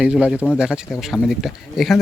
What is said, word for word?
এই চলে আছে তোমাদের দেখাচ্ছি। দেখো সামনের দিকটা, এখানে